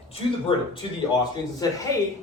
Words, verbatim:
to the Brit- to the Austrians and said, hey,